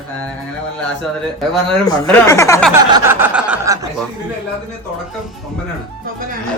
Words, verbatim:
അങ്ങനെ ലാസ്റ്റ് വന്നിട്ട് പറഞ്ഞൊരു മണ്ടനാണ്. തുടക്കം